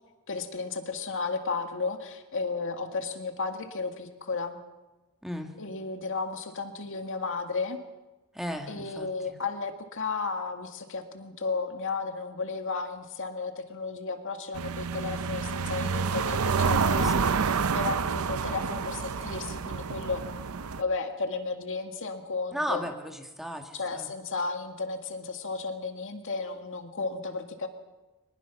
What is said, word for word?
per esperienza personale parlo, ehm, ho perso mio padre che ero piccola Mm. ed eravamo soltanto io e mia madre. Eh, E infatti. all'epoca, visto che appunto mia madre non voleva iniziarmi la tecnologia, però c'erano dei telefoni essenzialmente che funzionavano così, avevano anche quel telefono per sentirsi, quindi quello, vabbè, per le emergenze è un No, beh, quello conto, ci sta, ci cioè sta. senza internet, senza social né niente, non, non conta praticamente.